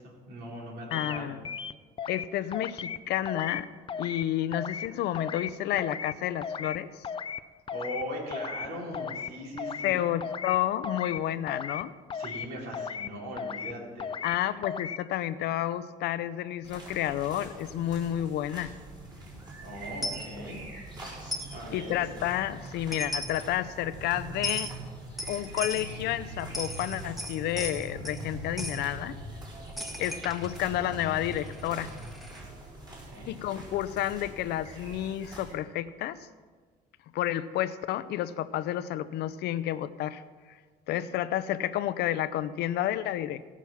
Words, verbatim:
No, no me ha tocado. Ah, esta es mexicana y no sé si en su momento viste la de La Casa de las Flores. ¡Oh, claro! Sí, sí, ¿Te sí. gustó? Muy buena, ¿no? Sí, me fascinó, olvídate. Ah, pues esta también te va a gustar, es del mismo creador, es muy, muy buena. Oh, ok. A Y ver, esta. trata, sí, mira, trata acerca de un colegio en Zapopan, así de, de gente adinerada. Están buscando a la nueva directora y concursan de que las Miss o prefectas por el puesto y los papás de los alumnos tienen que votar. Entonces trata acerca como que de la contienda de la directora